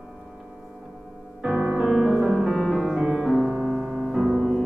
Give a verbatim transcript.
(no speech)